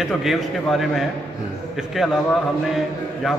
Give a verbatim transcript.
ये तो गेम्स के बारे में है। इसके अलावा हमने यहाँ